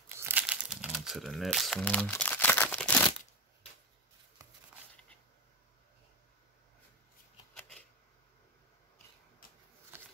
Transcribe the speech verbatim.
On to the next one.